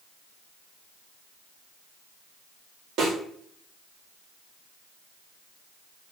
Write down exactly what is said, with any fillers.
(no speech)